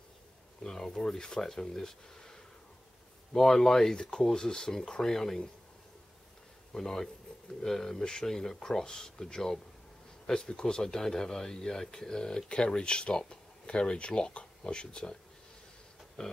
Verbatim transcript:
No, I've already flattened this. My lathe causes some crowning when I uh, machine across the job. That's because I don't have a uh, uh, carriage stop, carriage lock, I should say.